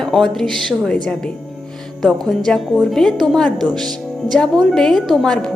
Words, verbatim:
অদৃশ্য হয়ে যাবে। তখন যা করবে তোমার দোষ, যা বলবে তোমার ভুল।